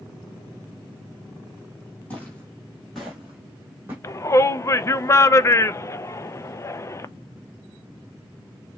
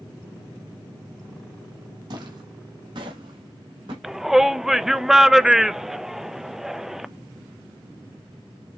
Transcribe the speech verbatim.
Oh, the humanities!